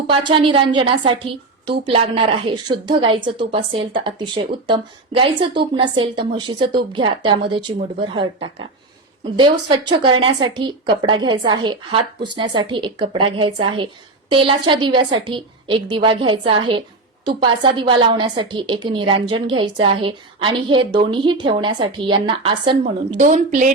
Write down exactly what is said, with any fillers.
तुपाच्या निरंजनासाठी तूप लागणार आहे. शुद्ध गाईचं तूप असेल तर अतिशय उत्तम. गाईचं तूप नसेल तर म्हशीचं तूप घ्या, त्यामध्ये चिमूटभर हळद टाका. देव स्वच्छ करण्यासाठी कपडा घ्यायचा आहे. हात पुसण्यासाठी एक कपडा घ्यायचा आहे. तेलाच्या दिव्यासाठी एक दिवा घ्यायचा आहे. तुपाचा दिवा लावण्यासाठी एक निरांजन घ्यायचं आहे आणि हे दोन्हीही ठेवण्यासाठी यांना आसन म्हणून दोन प्लेट